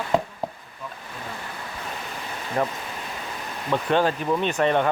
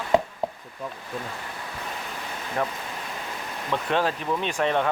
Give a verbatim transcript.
สต๊อกคนครับมะเขือกับจิโบมี่ใส่แล้วครับ